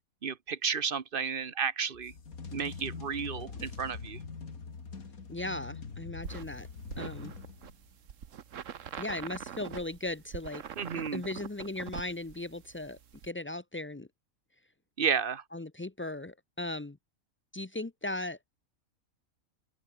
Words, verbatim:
you know, picture something and actually make it real in front of you. Yeah, I imagine that. Um, yeah, it must feel really good to like mm-hmm. envision something in your mind and be able to get it out there and yeah, on the paper. Um, do you think that